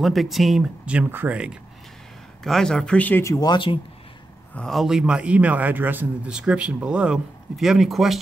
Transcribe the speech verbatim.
Olympic team, Jim Craig. Guys, I appreciate you watching. Uh, I'll leave my email address in the description below. If you have any questions,